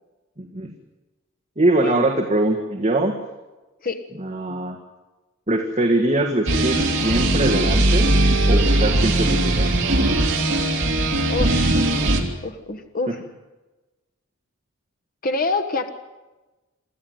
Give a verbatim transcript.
Ujú. Y bueno, ahora te pregunto yo, Sí. ah, ¿preferirías vestir siempre elegante o estar siempre desvelado? Uf, uf, uf, uf. Creo que